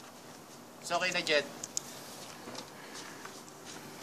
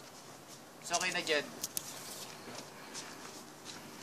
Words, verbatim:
So, okay na, Jed.